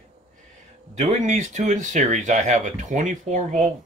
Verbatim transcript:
Doing these two in series, I have a twenty-four volt